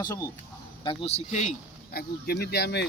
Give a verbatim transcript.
ସବୁ ତାଙ୍କୁ ଶିଖେଇ ତାଙ୍କୁ କେମିତି ଆମେ